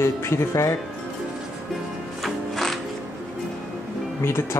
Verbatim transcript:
P D F A C, meter